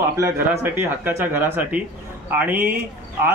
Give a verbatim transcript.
आपल्या घरासाठी, हक्काच्या घरासाठी. आणि